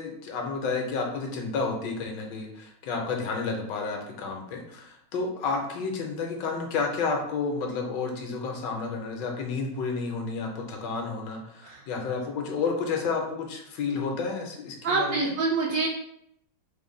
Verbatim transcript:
आपने बताया कि आपको तो चिंता होती है कहीं न कहीं कि आपका ध्यान नहीं लग पा रहा है आपके काम पे। तो आपकी ये चिंता के कारण क्या-क्या आपको मतलब और चीज़ों का सामना करना है? जैसे आपकी नींद पूरी नहीं होनी, आपको थकान होना या फिर आपको कुछ और कुछ ऐसा आपको कुछ फ़ील होता है इस इसके हाँ, बारे में? बिल्कुल मुझे